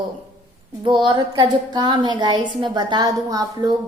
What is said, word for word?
औरत का जो काम है गाइस, मैं बता दूं आप लोग